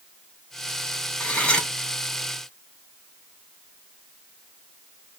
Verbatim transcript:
(no speech)